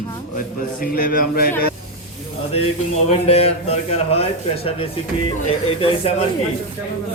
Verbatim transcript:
ওই সিংলেবে আমরা এটা আমাদের এরকম ওভেন দরকার হয়, স্পেশাল রেসিপি। এটা হচ্ছে আমার কি